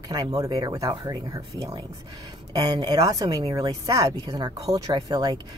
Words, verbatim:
can I motivate her without hurting her feelings? And it also made me really sad because in our culture, I feel like